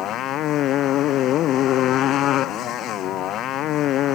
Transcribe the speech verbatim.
(no speech)